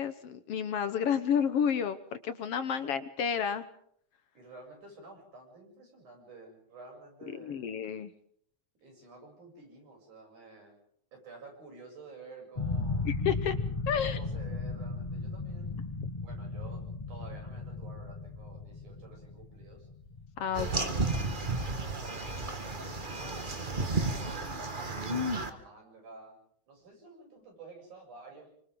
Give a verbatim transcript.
Es mi más grande orgullo, porque fue una manga entera. Y realmente suena bastante impresionante. Realmente, Y, encima con puntillismo, o sea, me estoy hasta curioso de ver cómo, cómo se ve realmente. Yo también, bueno, yo todavía no me voy a tatuar, ¿verdad? Tengo dieciocho recién cumplidos. ah, ok. Pero así como una manga. No sé si solamente un tatuaje, quizás varios.